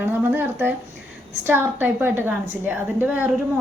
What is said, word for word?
നമ്മൾ നേരത്തെ സ്റ്റാർ ടൈപ്പായിട്ട് കാണിച്ചില്ലേ, അതിൻ്റെ വേറൊരു